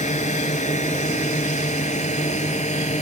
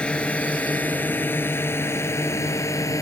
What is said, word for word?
(no speech)